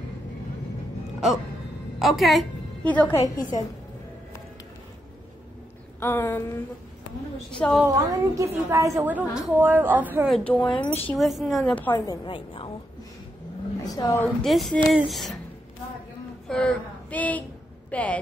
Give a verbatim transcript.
Oh, okay. He's okay, he said. Um, so I'm gonna give you guys a little tour of her dorm. She lives in an apartment right now. So this is her big bed.